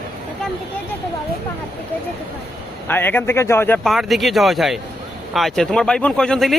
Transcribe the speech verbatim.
এখান থেকে যেতে পারবে, পাহাড় থেকে যেতে পারবে। আর এখান থেকে যাওয়া যায়, পাহাড় দিকে যাওয়া যায়। আচ্ছা, তোমার ভাই বোন কয়জন দিলি?